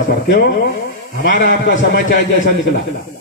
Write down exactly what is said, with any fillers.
करते हो, हमारा आपका समय चाहे जैसा निकला।